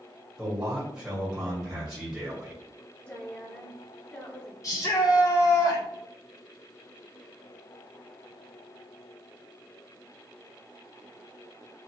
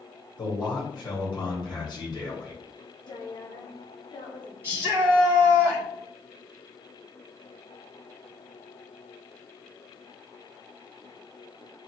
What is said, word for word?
The lot fell upon Patsy Daly. Diana, that was a... Shit!